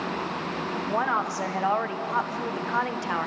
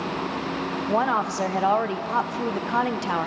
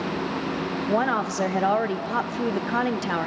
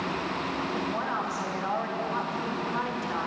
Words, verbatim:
One officer had already popped through the conning tower